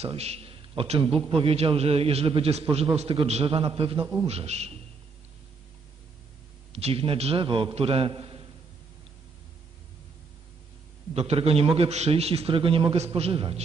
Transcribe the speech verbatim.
Coś, o czym Bóg powiedział, że jeżeli będziesz spożywał z tego drzewa, na pewno umrzesz. Dziwne drzewo, które, do którego nie mogę przyjść i z którego nie mogę spożywać.